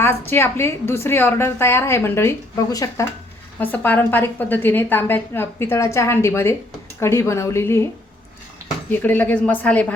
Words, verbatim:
आजची आपली दुसरी ऑर्डर तयार आहे मंडळी. बघू शकता मस्त पारंपरिक पद्धतीने तांब्या पितळाच्या हांडीमध्ये कढी बनवलेली आहे. इकडे लगेच मसाले